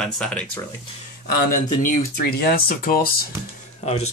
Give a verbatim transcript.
Aesthetics, really. And then the new three D S, of course. I was just